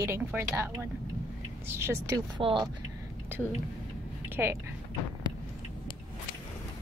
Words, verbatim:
waiting for that one. It's just too full to... Okay.